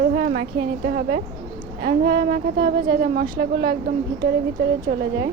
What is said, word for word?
ভালোভাবে মাখিয়ে নিতে হবে। এমনভাবে মাখাতে হবে যাতে মশলাগুলো একদম ভিতরে ভিতরে চলে যায়।